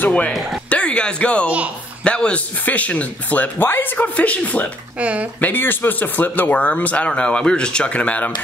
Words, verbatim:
away. There you guys go. Yes. That was fish and flip. Why is it called fish and flip? Mm. Maybe you're supposed to flip the worms. I don't know. We were just chucking them at them.